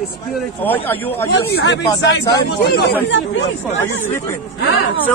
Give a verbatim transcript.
Security. Oh, are you are you, you asleep at that time? Are you sleeping? Yeah. So